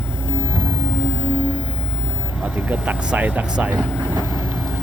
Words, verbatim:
มาถึงก็ตักใส่ตักใส่